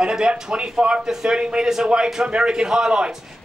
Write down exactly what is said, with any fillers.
and about twenty-five to thirty metres away to American Highlights.